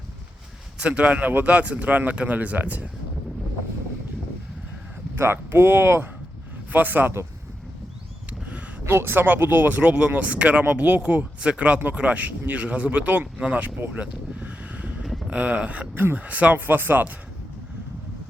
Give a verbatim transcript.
центральна вода, центральна каналізація. Так, по фасаду. Ну, сама будова зроблена з керамоблоку, це кратно краще, ніж газобетон, на наш погляд. Сам фасад